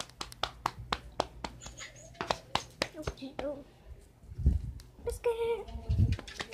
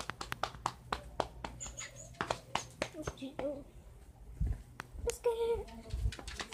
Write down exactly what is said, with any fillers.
Okay. Let's get it.